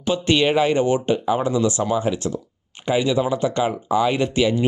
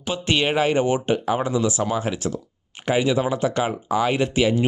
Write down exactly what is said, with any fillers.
മുപ്പത്തി ഏഴായിരം വോട്ട് അവിടെ നിന്ന് സമാഹരിച്ചത്. കഴിഞ്ഞ തവണത്തേക്കാൾ ആയിരത്തി അഞ്ഞൂറ്